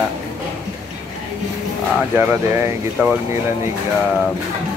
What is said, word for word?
Ah, Jara din, gitawag nila ni uh,